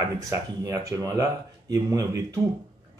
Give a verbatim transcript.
avec ça qui est actuellement là, et moins de tout